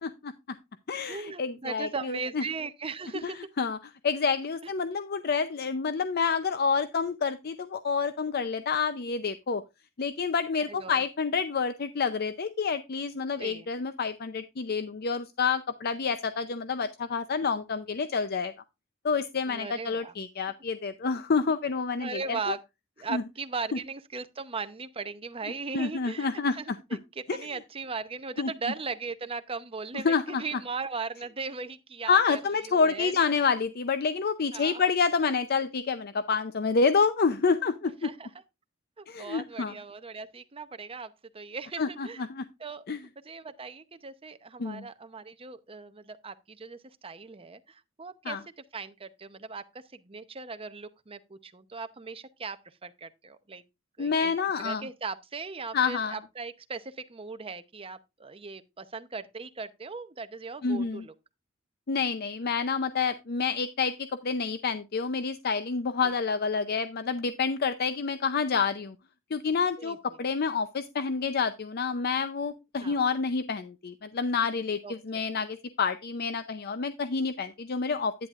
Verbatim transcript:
That is exactly amazing. हाँ, exactly उसने मतलब वो ड्रेस ले मतलब मैं अगर और कम करती तो वो और कम कर लेता, आप ये देखो। लेकिन बट मेरे अरे को वाह! फ़ाइव हंड्रेड वर्थ इट लग रहे थे कि एटलीस्ट मतलब एक जी, ड्रेस मैं फ़ाइव हंड्रेड की ले लूँगी और उसका कपड़ा भी ऐसा था जो मतलब अच्छा खासा लॉन्ग टर्म के लिए चल जाएगा। तो इसलिए मैंने कहा अरे चलो वाह! ठीक है आप ये दे दो। फिर वो मैंने ले अरे लिया वाह! तो आपकी बार्गेनिंग स्किल्स तो माननी पड़ेंगी भाई। कितनी अच्छी बार्गेनिंग, मुझे तो डर लगे इतना कम बोलने में, कहीं मार-वार ना दे वही कि आ हाँ, कर तो मैं ली हूँ छोड़ के ही मैं। जाने वाली थी बट लेकिन वो पीछे ही हाँ। पड़ गया तो मैंने चल ठीक है, मैंने कहा पाँच सौ में दे दो। बहुत हाँ। बढ़िया, बहुत बढ़िया, सीखना पड़ेगा आपसे तो ये। तो मुझे ये बताइए कि जैसे हुँ, हमारा हमारी जो अ, मतलब आपकी जो जैसे स्टाइल है, वो आप हाँ। कैसे डिफाइन करते हो? मतलब आपका सिग्नेचर अगर लुक मैं पूछूं तो आप हमेशा क्या प्रेफर करते हो? लाइक मैं ना जगह के अ, हिसाब से, या हाँ, फिर हाँ। आपका एक स्पेसिफिक मूड है कि आप अ, ये पसंद करते ही करते हो, that is your hmm, go to hmm. Look? नहीं, नहीं, मैं ना मतलब मैं एक टाइप के कपड़े नहीं पहनती हूँ, मेरी स्टाइलिंग बहुत जी अलग-अलग है, मतलब डिपेंड करता है कि मैं कहाँ जा रही हूँ। क्योंकि ना जो जी जी। कपड़े मैं ऑफ़िस पहन के जाती हूँ ना, मैं वो कहीं हाँ। और नहीं पहनती, मतलब ना रिलेटिव्स ओके। में, ना किसी पार्टी में, ना कहीं और, मैं कहीं नहीं पहनती, जो मेरे ऑफ़िस